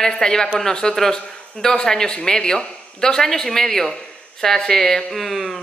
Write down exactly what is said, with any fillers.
Esta lleva con nosotros dos años y medio. Dos años y medio. O sea, se... Mmm,